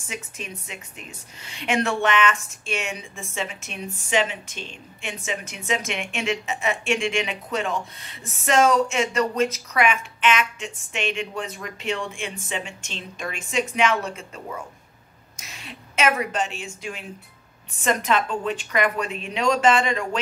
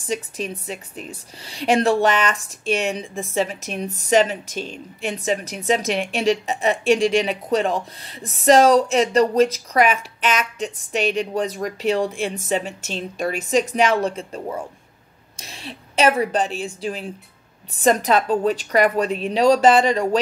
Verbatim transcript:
sixteen sixties, and the last in the seventeen seventeen. In seventeen seventeen, it ended uh, ended in acquittal. So uh, the Witchcraft Act, it stated, was repealed in seventeen thirty-six. Now look at the world. Everybody is doing some type of witchcraft, whether you know about it or wait.